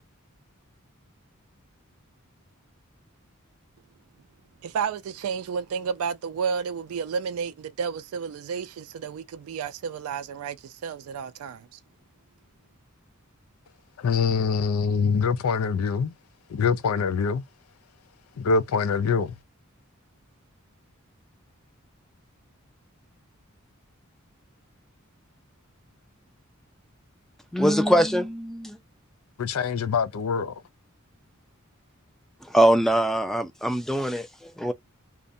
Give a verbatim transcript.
If I was to change one thing about the world, it would be eliminating the double civilization so that we could be our civilized and righteous selves at all times. Mm, good point of view. Good point of view. Good point of view. What's the question? We change about the world. Oh nah, I'm I'm doing it.